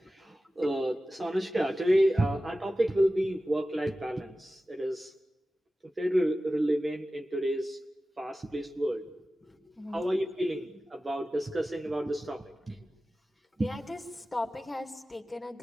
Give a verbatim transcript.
Uh, so Anushka, today uh, our topic will be work-life balance. It is very relevant in today's fast-paced world. How are you feeling about discussing about this topic? Yeah, this topic has taken a